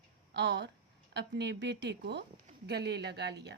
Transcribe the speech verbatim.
और अपने बेटे को गले लगा लिया।